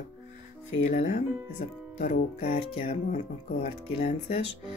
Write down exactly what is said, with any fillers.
félelem, ez a taró kártyában a kard kilences,